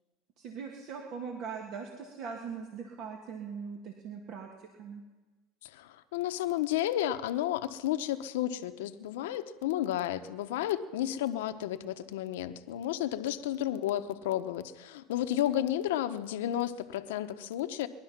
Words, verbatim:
Тебе всё помогает, да, что связано с дыхательными вот этими практиками? Ну, на самом деле, оно от случая к случаю. То есть бывает помогает, бывает не срабатывает в этот момент. Ну, можно тогда что-то другое попробовать. Но вот йога-нидра в девяноста процентах случаев